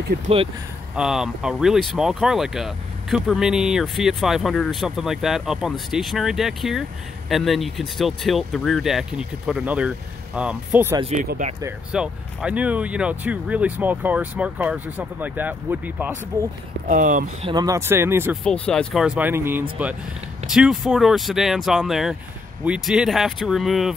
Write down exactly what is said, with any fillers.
You could put um, a really small car like a Cooper Mini or Fiat five hundred or something like that up on the stationary deck here, and then you can still tilt the rear deck and you could put another um, full-size vehicle back there. So I knew, you know, two really small cars, smart cars or something like that would be possible. Um, and I'm not saying these are full-size cars by any means, but two four-door sedans on there. We did have to remove